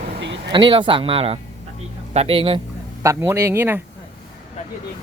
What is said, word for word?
อันนี้เราสั่งมาเหรอตัดเองตัดเองเลยตัดม้วนเองงี้นะตัดยืดเอง